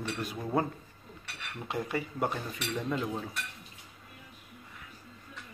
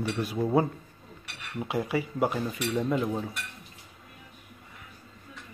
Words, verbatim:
دابا زوون نقيقي باقي ما فيه لا ما لا والو.